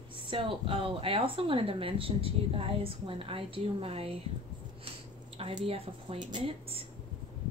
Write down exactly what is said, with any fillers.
So, oh, I also wanted to mention to you guys, when I do my I V F appointment,